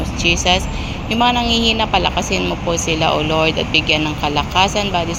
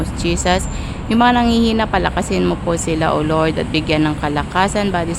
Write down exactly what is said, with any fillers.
Jesus. Yung mga nanghihina, palakasin mo po sila, O Lord, at bigyan ng kalakasan, body,